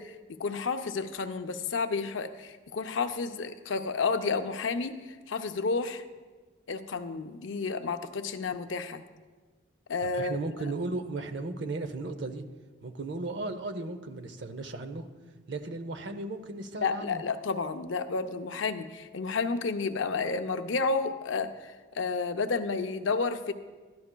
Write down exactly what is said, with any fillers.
يكون حافظ القانون، بس صعب يكون حافظ قاضي أو محامي حافظ روح القانون، دي ما أعتقدش إنها متاحة. احنا ممكن نقوله، احنا ممكن هنا في النقطة دي ممكن نقوله اه القاضي ممكن ما نستغناش عنه، لكن المحامي ممكن نستغنى لا عنه. لا لا طبعا، لا برضه المحامي المحامي ممكن يبقى مرجعه بدل ما يدور في